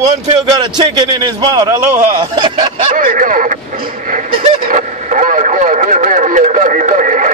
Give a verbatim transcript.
One pill got a chicken in his mouth. Aloha. Here we go.